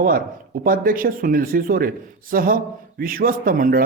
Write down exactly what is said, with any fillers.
पवार, उपाध्यक्ष सुनील सिसोरे सह विश्वस्त मंडळ